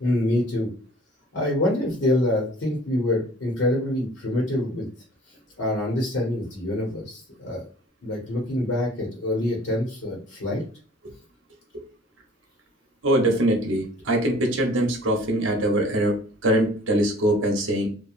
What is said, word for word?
Mm, me too. I wonder if they'll uh, think we were incredibly primitive with our understanding of the universe. Uh, like looking back at early attempts at flight. Oh, definitely. I can picture them scoffing at our, our current telescope and saying,